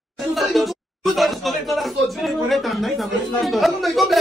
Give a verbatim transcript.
Vous allez tout, vous allez se connecter dans la sortie.